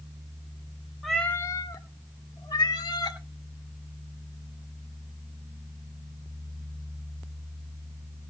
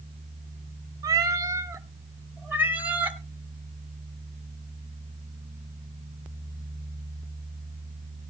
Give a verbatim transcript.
(no speech)